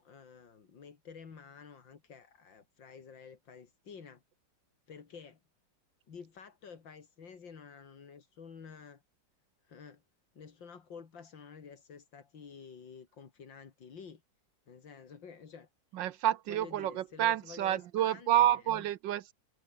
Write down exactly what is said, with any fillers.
eh, mettere mano anche a- fra Israele e Palestina, perché di fatto i palestinesi non hanno nessun, eh, nessuna colpa se non di essere stati confinanti lì, nel senso che, cioè, Ma infatti io voglio quello dire, che se loro si penso è vogliono due espandere, popoli, due